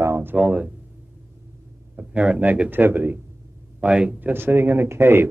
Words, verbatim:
balance all the apparent negativity by just sitting in a cave.